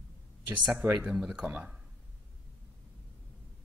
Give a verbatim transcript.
Just separate them with a comma.